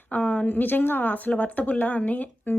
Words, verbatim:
నిజంగా అసలు వర్తబుల్లా అని